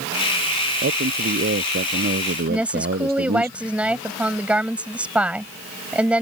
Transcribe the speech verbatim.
Up into the air, shut the nose of the red Nessus coolly wipes his knife upon the garments of the spy, and then